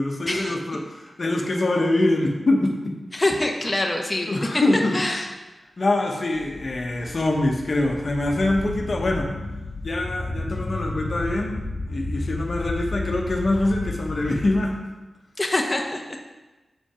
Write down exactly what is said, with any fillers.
Yo soy de los, de los que sobreviven. Claro, sí. No, sí, eh, zombies, creo. Se me hace un poquito, bueno, ya, ya tomándolo en cuenta bien y, y siendo más realista, creo que es más fácil que sobreviva